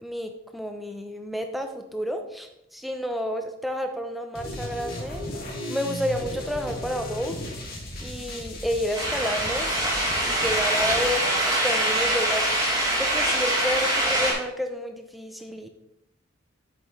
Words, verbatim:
mi, como mi meta futuro, sino es trabajar para una marca grande. Me gustaría mucho trabajar para Vogue y, e ir escalando y llegar a hasta niveles de la... Porque sí, el poder adquisitivo de una marca es muy difícil y